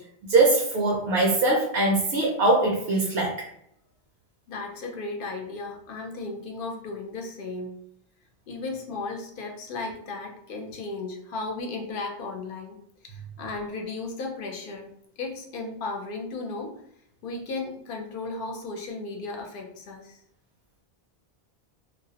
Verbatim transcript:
just for myself and see how it feels like. That's a great idea. I'm thinking of doing the same. Even small steps like that can change how we interact online and reduce the pressure. It's empowering to know we can control how social media affects us.